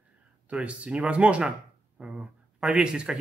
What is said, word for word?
То есть невозможно повесить какие-то